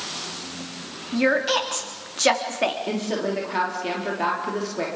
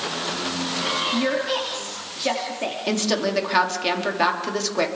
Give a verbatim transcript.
You're it, just the same. Instantly, the crowd scampered back to the square.